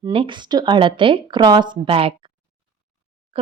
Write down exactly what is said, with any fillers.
Next ಅಳತೆ cross back.